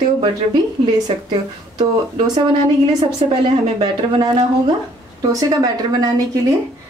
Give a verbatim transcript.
हो, बटर भी ले सकते हो। तो डोसा बनाने के लिए सबसे पहले हमें बैटर बनाना होगा। डोसे का बैटर बनाने के लिए